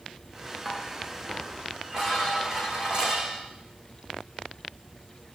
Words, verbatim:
(no speech)